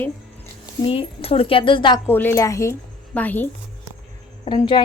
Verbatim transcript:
मी थोडक्यातच दाखवलेले आहे बाही, कारण